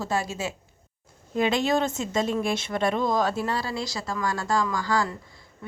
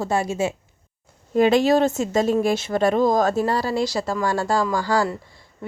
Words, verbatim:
ಗಮನಿಸಬಹುದಾಗಿದೆ. ಎಡೆಯೂರು ಸಿದ್ಧಲಿಂಗೇಶ್ವರರು ಹದಿನಾರನೇ ಶತಮಾನದ ಮಹಾನ್